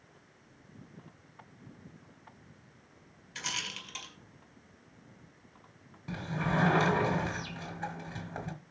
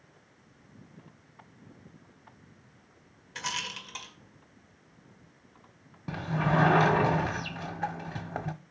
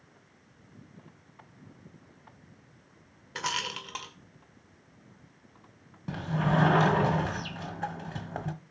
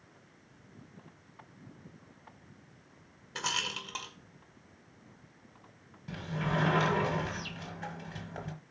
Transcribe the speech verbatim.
(no speech)